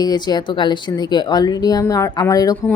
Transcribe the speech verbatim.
গেছে এত কালেকশন দেখে। অলরেডি আমার আমার এরকম